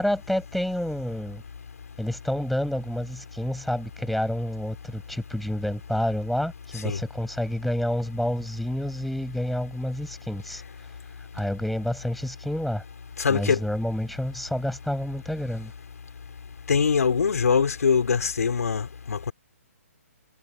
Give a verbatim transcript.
até tem um... Eles estão dando algumas skins, sabe? Criaram um outro tipo de inventário lá, que Sim. você consegue ganhar uns baúzinhos e ganhar algumas skins. Aí eu ganhei bastante skin lá. Sabe mas que... normalmente eu só gastava muita grana. Tem alguns jogos que eu gastei uma, uma